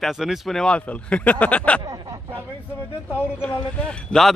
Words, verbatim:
Ca să nu-i spunem altfel. Da.